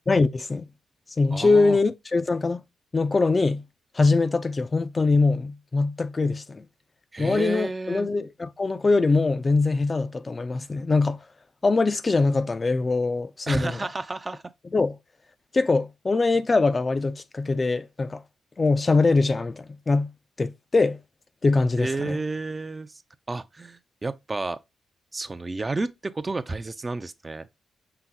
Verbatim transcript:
ないですね。その中ああ、に、中さんかなの頃に始めた時は本当にもう全くでしたね。周りの同へえ。じ学校の子よりも全然下手だったと思いますね。なんか、あんまり好きじゃなかったんで、英語そのものが。けど、結構オンライン英会話が割ときっかけで、なんか、お喋れるじゃんみたいになってってっていう感じですかね。へえ。あ、やっぱ、その、やるってことが大切なんですね。